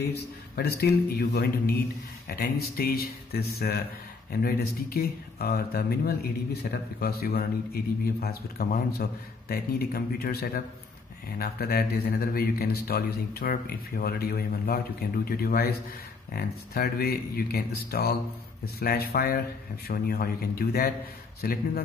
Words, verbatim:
waves, but still you're going to need at any stage this uh, Android S D K or the minimal A D B setup, because you're going to need A D B and fastboot command, so that need a computer setup. And after that, there's another way you can install using twerp. If you already O E M unlocked, you can root your device. And third way, you can install this Flashfire. I've shown you how you can do that. So let me know